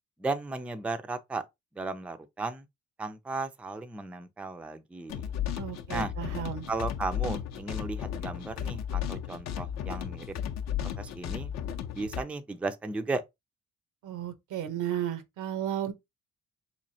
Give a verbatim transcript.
dan menyebar rata dalam larutan tanpa saling menempel lagi. Oke, Nah, paham. kalau kamu ingin melihat gambar nih atau contoh yang mirip proses ini, bisa nih dijelaskan juga. Oke, nah kalau